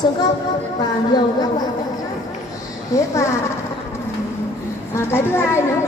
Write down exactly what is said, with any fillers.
sơ cấp và nhiều các loại bệnh khác. Thế và à, cái thứ hai nữa